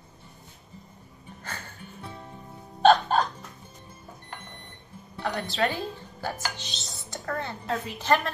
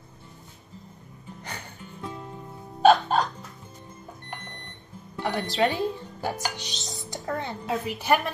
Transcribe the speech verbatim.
Oven's ready. Let's stick her in. Every ten minutes.